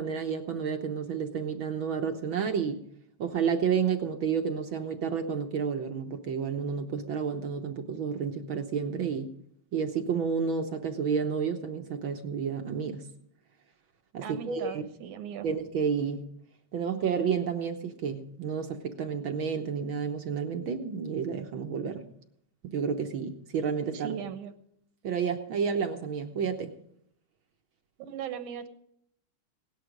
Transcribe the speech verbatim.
manera ya cuando vea que no se le está invitando a reaccionar y ojalá que venga y como te digo que no sea muy tarde cuando quiera volver, ¿no? Porque igual uno no puede estar aguantando tampoco esos berrinches para siempre y, y así como uno saca de su vida novios, también saca de su vida amigas. Así Amigos, que sí, amigos. tienes que ir, tenemos que ver bien también si es que no nos afecta mentalmente ni nada emocionalmente y ahí la dejamos volver. Yo creo que sí, sí realmente es Sí, tarde. amigo. Pero ya, ahí hablamos, amiga, cuídate. Dale, amiga.